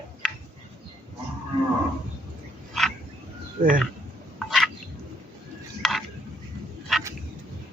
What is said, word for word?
Eh.